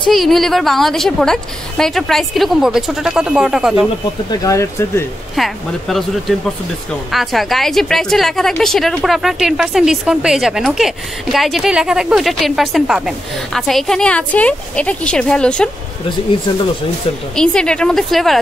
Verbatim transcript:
হচ্ছে ইউনিলিভার বাংলাদেশের প্রোডাক্ট। ভাই এটার প্রাইস কিরকম পড়বে? ছোটটা কত, বড়টা কত? প্রত্যেকটা গায়ের সাথে হ্যাঁ মানে প্যারাসুটের টেন পার্সেন্ট ডিসকাউন্ট। আচ্ছা, গায়ে যে প্রাইসটা লেখা থাকবে সেটার উপর আপনারা টেন পার্সেন্ট ডিসকাউন্ট পেয়ে যাবেন। ওকে, গায়ে যেটাই লেখা থাকবে ওটা টেন পার্সেন্ট পাবেন। আচ্ছা, এখানে আছে এটা কিসের ভাই লোশন? এটা ইনসেন্ট লোশন। ইনসেন্ট, ইনসেন্ট এটার মধ্যে ফ্লেভার